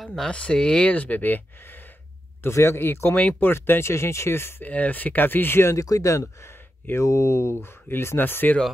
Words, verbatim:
nascer, bebê. Tu vê e como é importante a gente é, ficar vigiando e cuidando. Eu, eles nasceram, ó,